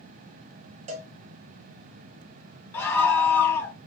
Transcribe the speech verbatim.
(no speech)